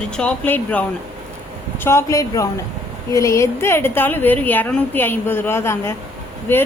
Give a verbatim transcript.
Chocolate brown chocolate brown இதில் எது எடுத்தாலும் வெறும் இரநூத்தி ஐம்பது ரூபா தாங்க. வெறும்